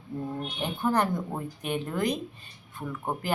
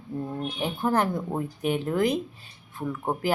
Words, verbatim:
এখন আমি ওই তেলেই ফুলকপি